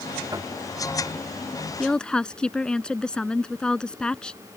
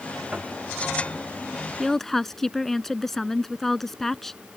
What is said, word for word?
The old housekeeper answered the summons with all dispatch,